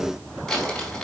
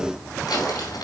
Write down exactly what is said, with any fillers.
(no speech)